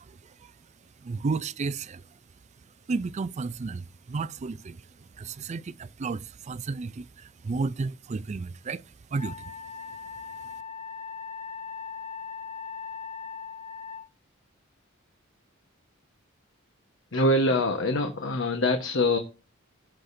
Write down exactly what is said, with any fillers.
Growth stays safe. We become functional, not fulfilled. And society applauds functionality more than fulfillment, right? What do you think? Well, uh, you know, uh, that's uh,